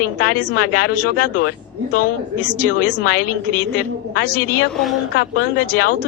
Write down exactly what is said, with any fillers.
tentar esmagar o jogador. Tom, estilo Smiling Critter, agiria como um capanga de alto